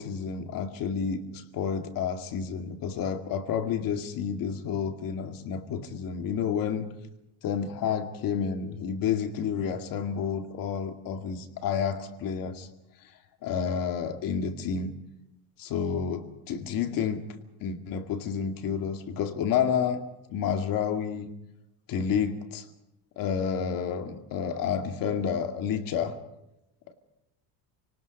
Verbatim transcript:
racism actually spoiled our season because I, I probably just see this whole thing as nepotism. You know, when Ten Hag came in, he basically reassembled all of his Ajax players uh, in the team. So, do, do you think nepotism killed us? Because Onana, Mazraoui, De Ligt, uh, uh, our defender, Licha,